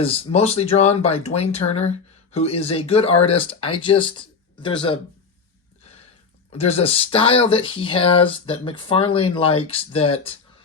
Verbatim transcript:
Is mostly drawn by Dwayne Turner, who is a good artist. I just, there's a, there's a style that he has that McFarlane likes that